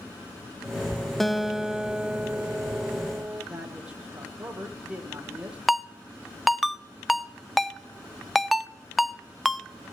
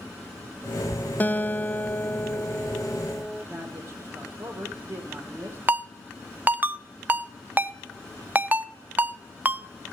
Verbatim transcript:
Garbage from forward, clear magnet.